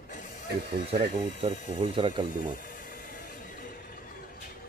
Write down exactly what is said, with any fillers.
ये फुलसरा कबूतर फुलसरा कलदुमा।